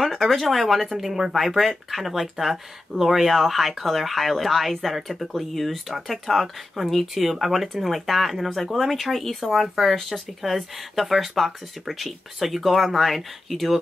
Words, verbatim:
Originally I wanted something more vibrant, kind of like the L'Oreal high color highlight dyes that are typically used on TikTok, on YouTube. I wanted something like that, and then I was like, well, let me try eSalon first, just because the first box is super cheap. So you go online, you do a